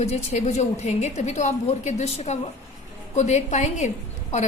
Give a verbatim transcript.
बजे छह बजे उठेंगे तभी तो आप भोर के दृश्य का को देख पाएंगे। और